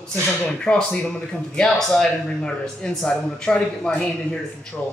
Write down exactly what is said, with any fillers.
Since I'm going cross sleeve, I'm going to come to the outside and bring my wrist inside. I'm going to try to get my hand in here to control